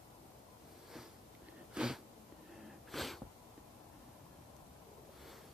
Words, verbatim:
(no speech)